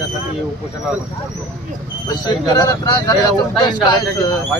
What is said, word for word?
त्यासाठी उपोषणाला